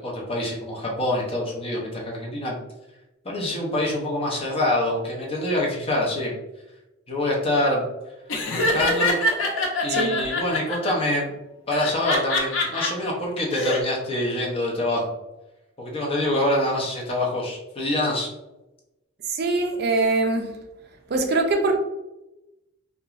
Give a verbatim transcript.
Otros países como Japón, Estados Unidos, mientras que Argentina parece ser un país un poco más cerrado, aunque me tendría que fijar, sí. Yo voy a estar buscando y bueno, y contame, para saber también, más o menos por qué te terminaste yendo del trabajo. Porque tengo entendido que ahora nada más haces trabajos freelance. Sí, eh, pues creo que por